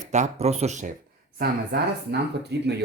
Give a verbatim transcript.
та просушив. Саме зараз нам потрібно його